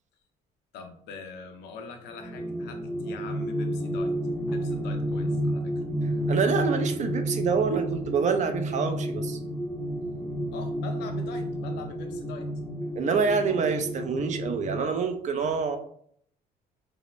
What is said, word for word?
طب آه، ما اقول لك على حاجه، هات يا عم بيبسي دايت. بيبسي دايت كويس على فكره. انا لا، انا ماليش في البيبسي ده، انا كنت ببلع بيه الحواوشي بس. اه بلع بدايت، بلع ببيبسي دايت. انما يعني ما يستهونيش قوي، يعني انا ممكن اه